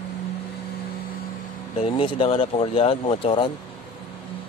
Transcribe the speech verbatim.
Dan ini sedang ada pengerjaan pengecoran